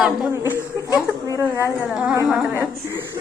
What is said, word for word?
మీరు కాదు కదా